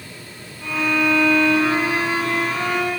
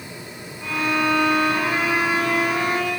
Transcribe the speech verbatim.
(no speech)